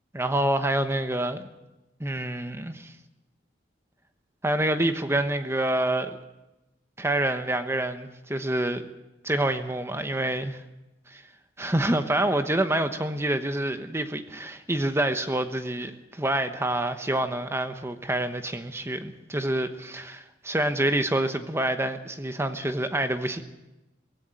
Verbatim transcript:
然后还有那个，嗯，还有那个利普跟那个凯伦两个人就是最后一幕嘛，因为反正我觉得蛮有冲击的，就是利普一直在说自己不爱他，希望能安抚凯伦的情绪，就是虽然嘴里说的是不爱，但实际上确实爱的不行。